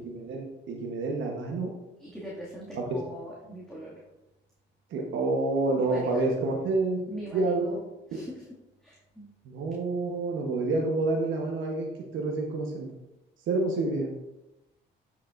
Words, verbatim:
Y que me den, y que me den la mano. Y que te presenten ah, pues. como mi pololo. Oh, no, Fabi es como... Eh, mi marido. No, no podría como darle la mano a alguien que estoy recién conociendo. Cero posibilidad.